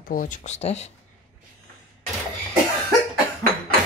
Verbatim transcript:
Полочку ставь.